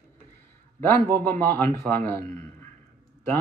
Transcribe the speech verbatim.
Dann wollen wir mal anfangen.